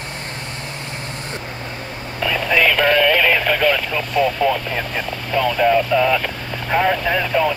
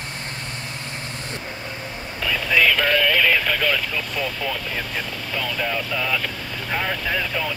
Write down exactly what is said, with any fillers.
eight is going to go to two four four and get toned out. Uh, Harrison is going